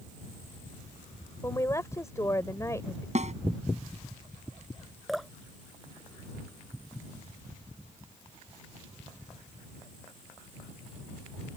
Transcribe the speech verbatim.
When we left his door, the night had been...